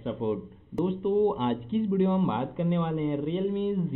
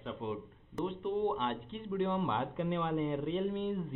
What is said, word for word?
Support. दोस्तों आज की इस वीडियो में हम बात करने वाले हैं Realme